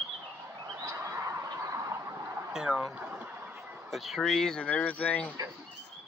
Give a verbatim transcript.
you know, the trees and everything.